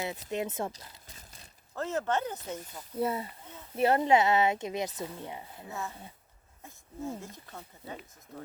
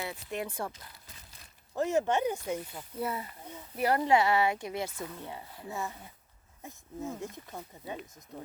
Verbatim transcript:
Stensopp. Å ja, bare steinsopp? Ja. De andre er ikke ved så mye. Nei. Nei, det er ikke kantarell som står.